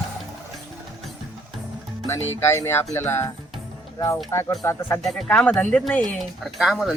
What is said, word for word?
नाही काही नाही आपल्याला. राव काय करतो आता, सध्या काय काम धंदेच नाहीये. अरे काम